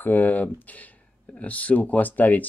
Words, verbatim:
ссылку оставить